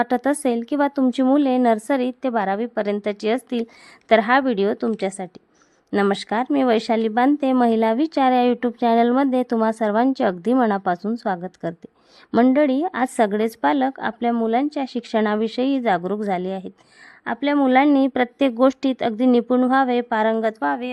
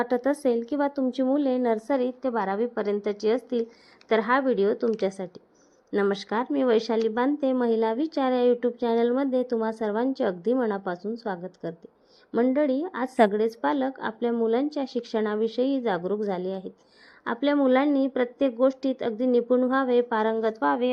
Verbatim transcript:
वाटत असेल किंवा तुमची मुले नर्सरी ते बारावी पर्यंतची असतील तर हा व्हिडिओ तुमच्यासाठी। नमस्कार, मी वैशाली बांते, महिला विचार या यूट्यूब चॅनलमध्ये तुम्हा सर्वांचे अगदी मनापासून स्वागत करते। मंडळी, आज सगळेच पालक आपल्या मुलांच्या शिक्षणाविषयी जागरूक झाले आहेत। आपल्या मुलांनी प्रत्येक गोष्टीत अगदी निपुण व्हावे, पारंगत व्हावे